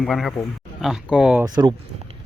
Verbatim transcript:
กันครับผมอ่ะก็สรุป